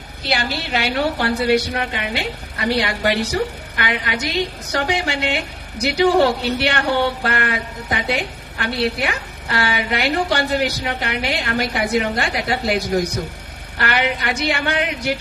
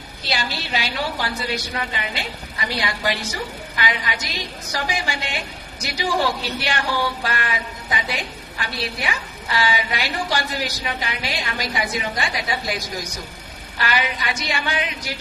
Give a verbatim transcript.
কি আমি ৰাইনো কনজাৰ্ভেশ্যনৰ কাৰণে আমি আগবাঢ়িছো আৰু আজি সবে মানে যেটো হোক ইণ্ডিয়া হোক বা তাতে আমি এতিয়া ৰাইনো কনজাৰ্ভেশ্যনৰ কাৰণে আমি কাজিৰঙাত এটা প্লেজ লৈছো আৰু আজি আমাৰ